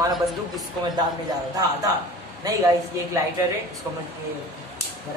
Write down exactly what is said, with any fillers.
हमारा बंदूक जिसको मैं दाम में जा रहा था था नहीं गाइस, ये एक लाइटर है, इसको मैं